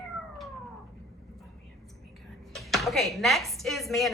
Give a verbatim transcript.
Okay, next is mayonnaise.